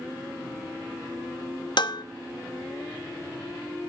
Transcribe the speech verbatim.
(no speech)